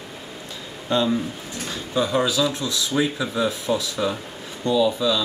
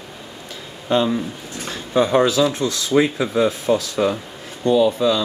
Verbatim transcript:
Um, the horizontal sweep of the phosphor, or of um,